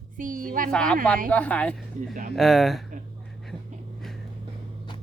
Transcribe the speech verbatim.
สี่วันก็หายเออ